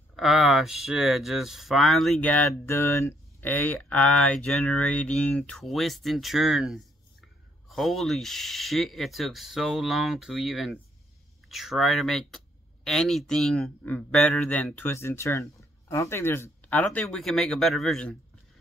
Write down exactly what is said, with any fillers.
Ah, shit, just finally got done A I generating twist and turn. Holy shit, it took so long to even try to make anything better than twist and turn. I don't think there's, I don't think we can make a better version.